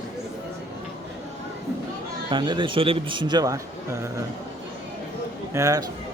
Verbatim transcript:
Bende de şöyle bir düşünce var. Eğer